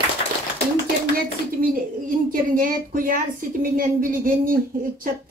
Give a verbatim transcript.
интернет ситимин интернет куяр ситиминен билигени